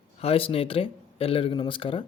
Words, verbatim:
Hi ಸ್ನೇಹಿತರೆ, ಎಲ್ಲರಿಗೂ ನಮಸ್ಕಾರ.